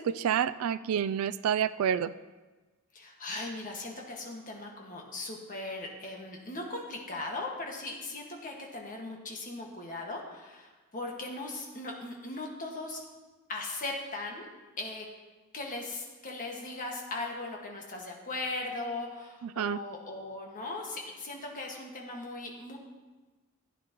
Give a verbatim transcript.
Escuchar a quien no está de acuerdo. Ay, mira, siento que es un tema como súper, em, no complicado, pero sí siento que hay que tener muchísimo cuidado, porque nos no n no todos aceptan, eh, que les que les digas algo en lo que no estás de acuerdo, Ajá. o o, ¿no? Si siento que es un tema muy mu